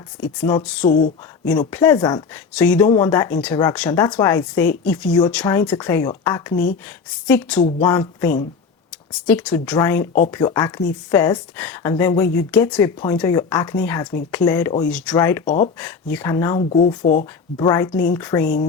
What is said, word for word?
it's not so, you know, pleasant. So you don't want that interaction. That's why I say, if you're trying to clear your acne, stick to one thing. Stick to drying up your acne first, and then when you get to a point where your acne has been cleared or is dried up, you can now go for brightening cream